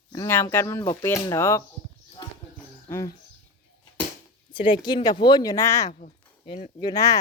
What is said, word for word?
มันงามกันมันบอกเป็นดอกอืมสิได้กินกับพูนอยู่หน้าอยู่หน้า